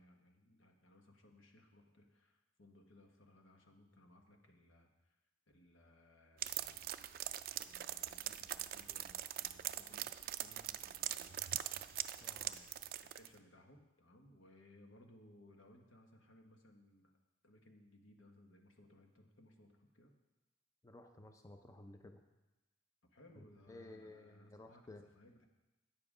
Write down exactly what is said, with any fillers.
يعني مثلا في شرم الشيخ رحت فندق كده افطر غدا عشان ممكن ابعت لك ال ال الابلكيشن بتاعهم. تمام. وبرضو لو انت مثلا حابب مثلا اماكن جديده مثلا زي مرسى مطروح، انت رحت مرسى مطروح قبل كده؟ رحت مرسى مطروح قبل كده. طب حلو ده، إيه، رحت. سمعت سمعت